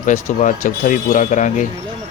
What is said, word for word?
ਇਸ ਤੋਂ ਬਾਅਦ ਚੌਥਾ ਵੀ ਪੂਰਾ ਕਰਾਂਗੇ।